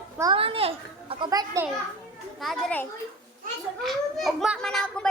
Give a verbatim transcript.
Mga ni, ako birthday. Nadire. Ugma man ako birthday.